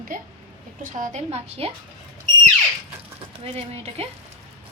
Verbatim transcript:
একটু সাদা তেল মাখিয়ে এবার আমি এটাকে